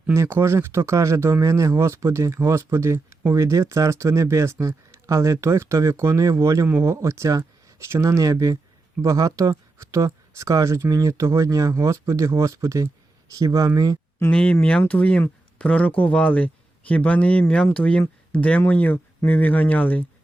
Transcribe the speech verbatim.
Не кожен, хто каже до мене, Господи, Господи, увійде в Царство Небесне, але той, хто виконує волю мого Отця, що на небі. Багато хто скажуть мені того дня, Господи, Господи, хіба ми не ім'ям Твоїм пророкували, хіба не ім'ям Твоїм демонів ми виганяли,